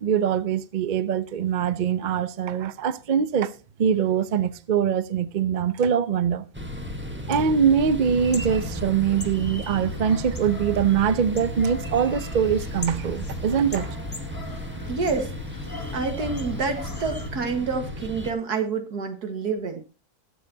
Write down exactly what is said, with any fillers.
We would always be able to imagine ourselves as princes, heroes, and explorers in a kingdom full of wonder. And maybe, just uh, maybe, our friendship would be the magic that makes all the stories come true, isn't it? Yes, I think that's the kind of kingdom I would want to live in.